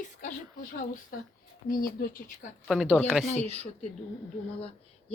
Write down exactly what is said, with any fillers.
Скажи, пожалуйста, мені, дочечка, помідор я красивий. Знаю, що ти думала.